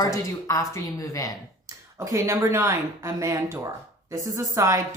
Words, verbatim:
Hard to do after you move in. Okay, number nine, a man door. This is a side